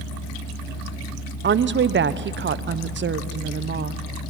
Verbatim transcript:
On his way back, he caught unobserved another moth.